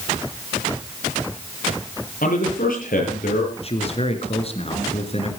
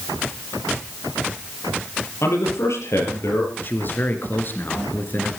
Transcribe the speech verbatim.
Under the first head, there... She was very close now, within a